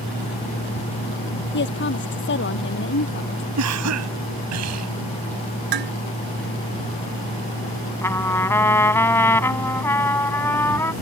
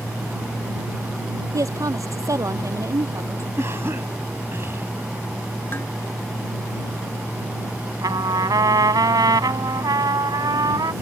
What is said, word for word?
He has promised to settle on him an income.